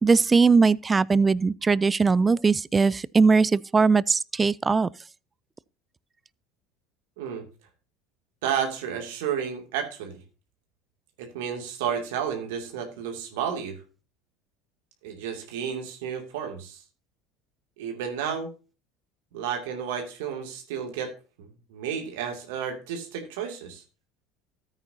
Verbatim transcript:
The same might happen with traditional movies if immersive formats take off. Mm, that's reassuring, actually. It means storytelling does not lose value, it just gains new forms. Even now, black and white films still get made as artistic choices.